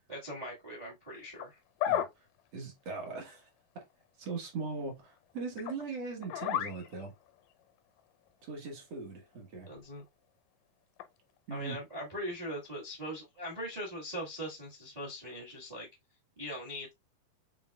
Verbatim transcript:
That's a microwave, I'm pretty sure. It's uh, so small. It is, it like it has antennas on it though. So it's just food. Okay. Doesn't. I mean, I'm, I'm pretty sure that's what it's supposed. I'm pretty sure that's what self-sustenance is supposed to mean. It's just like you don't need